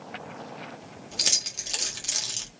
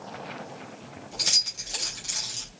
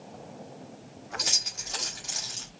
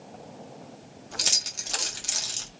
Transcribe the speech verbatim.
(no speech)